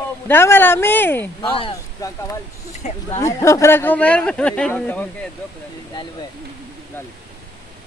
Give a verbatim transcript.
Dámela a mí. No, Blanca, vale. No, para comerme. Dale, pues. Dale.